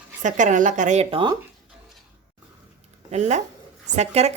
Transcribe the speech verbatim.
சர்க்கரை நல்லா கரையட்டும். நல்லா சர்க்கரை